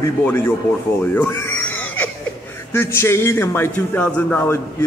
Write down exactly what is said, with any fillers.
be more than your portfolio. The chain and my two thousand dollar